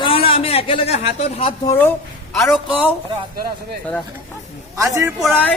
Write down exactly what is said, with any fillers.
আমি একেলগে হাতত হাত ধৰো আৰু কওঁ আজিৰ পৰাই